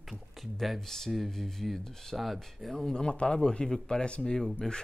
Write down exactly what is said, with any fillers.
que deve ser vivido, sabe? É uma palavra horrível que parece meio, meio